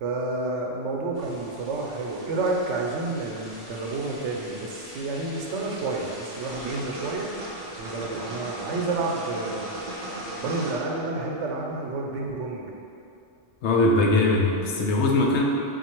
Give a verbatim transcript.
فالموضوع كان بصراحة حلو. ايه رأيك عايزين نجربوها تاني؟ بس يعني نستنى شوية، بس الواحد يهدى شوية ونجرب. أنا عايز ألعب برضه الألعاب اللي أنا بحب ألعبها اللي هو البينج بونج. اه بيبقى جامد بس بيعوز مكان